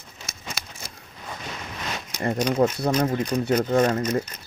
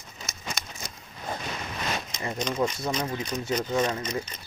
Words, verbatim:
ഏതായാലും കുറച്ച് സമയം പിടിക്കും ചെറുക്കുകയാണെങ്കിൽ